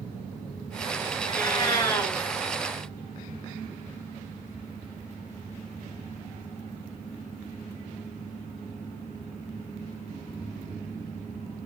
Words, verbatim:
(no speech)